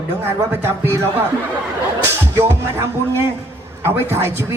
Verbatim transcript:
เดี๋ยวงานวัดประจำปีเราก็โยมมาทำบุญไงเอาไว้ถ่ายชีวิต